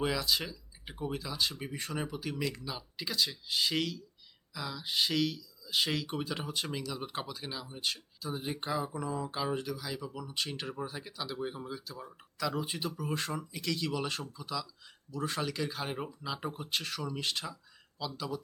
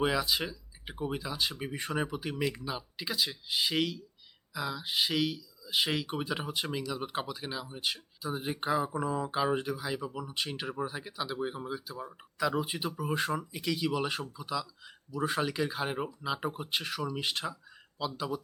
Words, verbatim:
বই আছে, একটা কবিতা আছে বিভীষণের প্রতি মেঘনাদ, ঠিক আছে? সেই সেই সেই কবিতাটা হচ্ছে মেঘনাদ বধ কাব্য থেকে নেওয়া হয়েছে। তাদের যদি কোনো কারো যদি ভাই বা বোন হচ্ছে ইন্টারে পড়ে থাকে তাদের বইয়ে তোমরা দেখতে পারো। তার রচিত প্রহসন একেই কি বলে সভ্যতা, বুড়ো শালিকের ঘাড়েরও, নাটক হচ্ছে শর্মিষ্ঠা, পদ্মাবতী